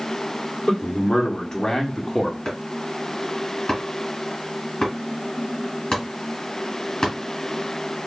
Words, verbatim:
Quickly, the murderer dragged the corpse.